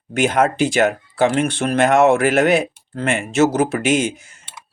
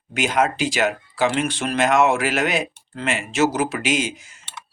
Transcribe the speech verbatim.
Bihar teacher coming soon में है और रेलवे में जो ग्रुप डी